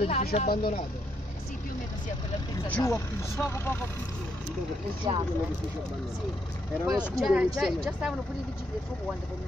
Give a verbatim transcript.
L'edificio abbandonato? Sì, più o meno sì, a quell'altezza. Giù a più su. Poco poco più giù. Dove è giù dell'edificio abbandonato? Sì. Erano scuri inizialmente. Già stavano pure i vigili del fuoco quando